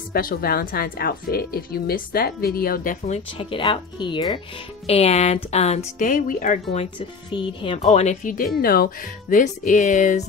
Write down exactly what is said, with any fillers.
special Valentine's outfit. If you missed that video, definitely check it out here. And um, today we are going to feed him. Oh, and if you didn't know, this is